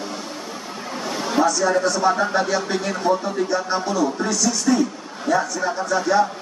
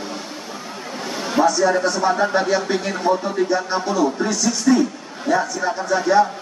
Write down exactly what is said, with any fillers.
Masih ada kesempatan bagi yang ingin foto tiga enam puluh, tiga enam puluh. Ya, silakan saja.